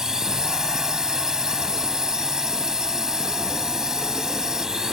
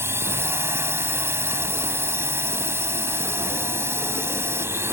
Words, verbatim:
(no speech)